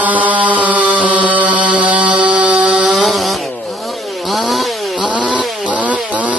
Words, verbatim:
Ah, ah, ah, ah, ah.